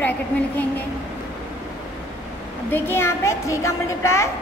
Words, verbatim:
Bracket में लिखेंगे। अब देखिए यहाँ पे थ्री का मल्टीप्लाई